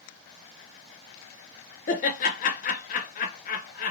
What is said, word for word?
(no speech)